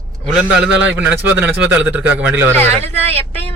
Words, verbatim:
உள்ள இருந்து அழுதாலாம் இப்ப நினைச்சு பார்த்து நினைச்சு பார்த்து அழுதுட்டு இருக்காங்க வண்டியில வர வர. அழுதா எப்பயும்